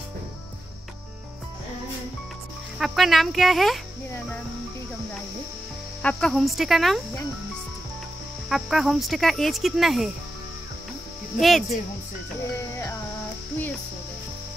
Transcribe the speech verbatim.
आपका नाम क्या है? मेरा नाम बेगम राय है। आपका होम स्टे का नाम? Young home stay. आपका होम स्टे का एज कितना है? एज टू इयर्स हो गए।